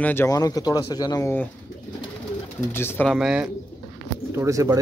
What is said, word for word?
जवानों को थोड़ा सा जो है ना वो जिस तरह मैं थोड़े से बड़े